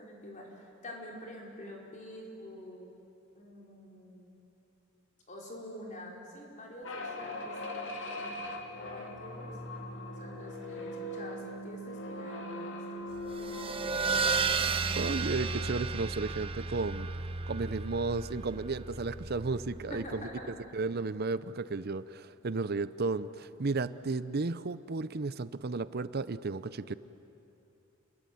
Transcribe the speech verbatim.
También, por ejemplo, Pitbull, mm, Ozuna, sí, varios de esos artistas antiguos son los que escuchabas en fiestas que ya no Oye, qué chévere conocer gente con, con mis mismos inconvenientes al escuchar música y, con- y que se quede en la misma época que yo en el reggaetón. Mira, te dejo porque me están tocando la puerta y tengo que chequear.